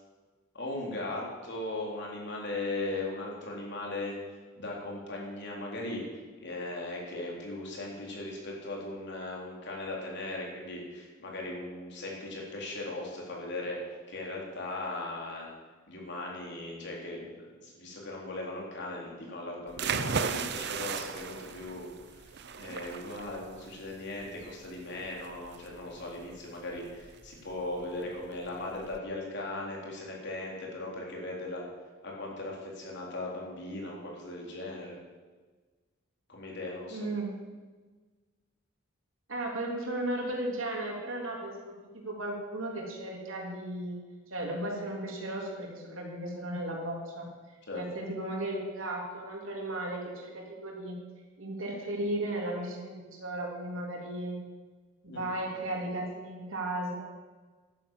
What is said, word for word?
Ho un gatto, un animale un altro animale da compagnia, magari, ehm, che è più semplice rispetto ad un un cane da tenere, quindi magari un semplice pesce rosso e fa vedere che in realtà gli umani cioè che, mhmm, s visto che non volevano il cane, di dicono alla bambina: "Comprati il pesce rosso che è molto più, ehm, uguale, non succede niente, costa di meno", cioè non lo so, all'inizio magari si può vedere come la madre dà via il cane, poi se ne pente, però perché vede la a quanto era affezionata la bambina o qualcosa del genere. Come idea, non so. Mh. Eh, penso una roba del genere, però no, pensavo più tipo qualcuno che cerca di cioè, non può essere un pesce rosso perché sopravvive solo nella coccia. Deve Certo. essere tipo magari un gatto, un altro animale che cerca tipo di interferire nella missione di Zoro, quindi magari Mh. va e crea dei casini in casa.